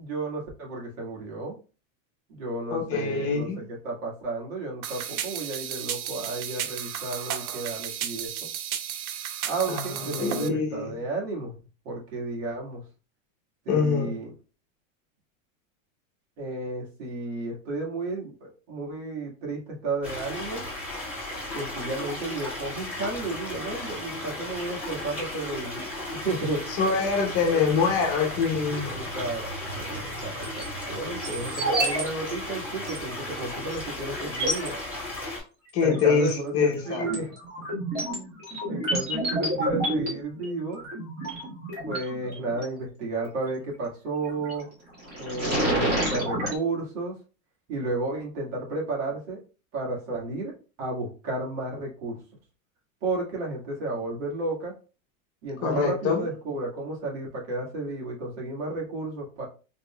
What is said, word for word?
Yo no sé por qué se murió. Yo no Ok. sé, no sé qué está pasando. Yo no tampoco voy a ir de loco ahí a revisarlo y quedarme aquí de eso. Aunque depende del estado de ánimo. Porque digamos, Ujú. si, eh, si estoy de muy, muy triste estado de ánimo, sencillamente yo cojo y salgo y digo, no, yo, ¿para qué me voy a esforzar por sobrevivir? Suerte, me muero aquí. Exacto, exacto. Bueno, y con eso te traigo una noticia y que te dice que consulta lo que tienes que hacer. Qué En caso de que uno quiera tristeza. seguir, en caso de que uno quiera seguir vivo, pues nada, investigar para ver qué pasó, eh, buscar recursos y luego intentar prepararse para salir a buscar más recursos. Porque la gente se va a volver loca y entre más rápido uno Correcto. descubra cómo salir para quedarse vivo y conseguir más recursos pa-